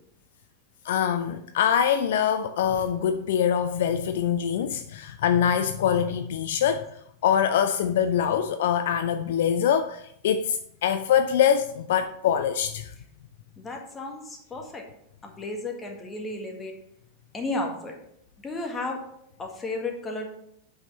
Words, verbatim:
Um, I love a good pair of well-fitting jeans, a nice quality t-shirt, or a simple blouse uh, and a blazer. It's effortless but polished. That sounds perfect. A blazer can really elevate any outfit. Do you have a favorite color?